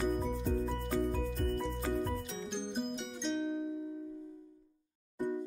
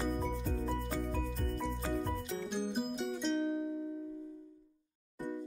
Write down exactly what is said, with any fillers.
(no speech)